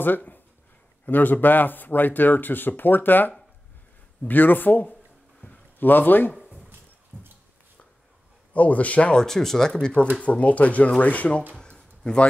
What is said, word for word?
it, and there's a bath right there to support that. Beautiful, lovely. Oh, with a shower too, so that could be perfect for multi-generational. Invite